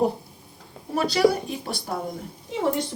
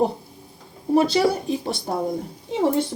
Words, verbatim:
вмочили і поставили. І вони